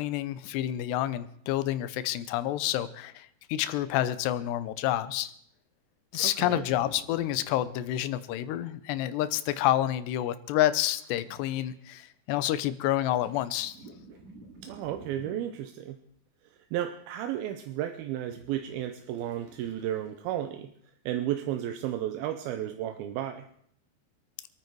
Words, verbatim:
cleaning, feeding the young, and building or fixing tunnels, so each group has its own normal jobs. This kind of Okay. job splitting is called division of labor, and it lets the colony deal with threats, stay clean, and also keep growing all at once. Oh, okay, very interesting. Now, how do ants recognize which ants belong to their own colony and which ones are some of those outsiders walking by?